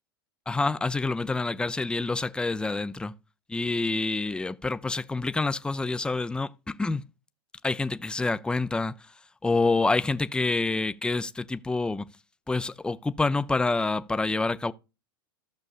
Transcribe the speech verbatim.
Ajá, hace que lo metan en la cárcel y él lo saca desde adentro. Y... Pero pues se complican las cosas, ya sabes, ¿no? Hay gente que se da cuenta. O hay gente que, que este tipo pues ocupa, ¿no? Para, para llevar a cabo.